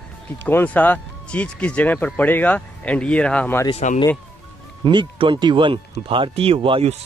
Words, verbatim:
कि कौन सा चीज़ किस जगह पर पड़ेगा। एंड ये रहा हमारे सामने मिग ट्वेंटी वन भारतीय वायु